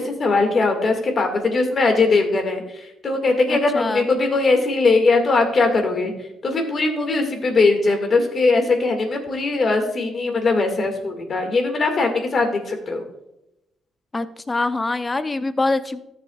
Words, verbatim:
से सवाल किया होता है उसके पापा से, जो उसमें अजय देवगन है। तो वो कहते हैं कि अगर अच्छा। मम्मी को भी कोई ऐसे ही ले गया तो आप क्या करोगे। तो फिर पूरी मूवी उसी पे बेस्ड है, मतलब उसके ऐसे कहने में पूरी सीन ही मतलब वैसा है उस मूवी का। ये भी मतलब फैमिली के साथ देख सकते हो। अच्छा हाँ यार, ये भी बहुत अच्छी